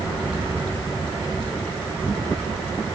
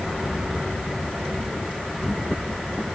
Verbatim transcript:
(no speech)